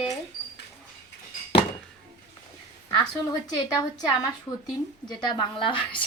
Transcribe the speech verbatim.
আসল হচ্ছে এটা হচ্ছে আমার সতীন, যেটা বাংলা ভাষা